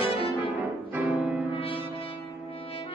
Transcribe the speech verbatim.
(no speech)